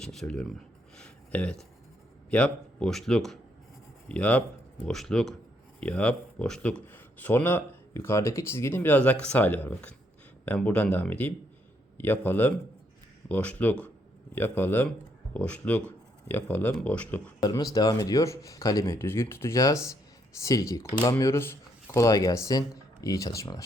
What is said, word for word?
için söylüyorum. Evet. Yap, boşluk. Yap, boşluk. Yap, boşluk. Sonra yukarıdaki çizginin biraz daha kısa hali var bakın. Ben buradan devam edeyim. Yapalım, boşluk. Yapalım, boşluk. Yapalım, boşluklarımız devam ediyor. Kalemi düzgün tutacağız. Silgi kullanmıyoruz. Kolay gelsin. İyi çalışmalar.